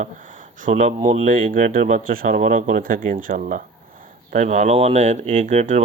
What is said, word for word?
সুলভ মূল্যে এ গ্রেডের বাচ্চা সরবরাহ করে থাকি ইনশাল্লাহ। তাই ভালো মানের এ গ্রেডের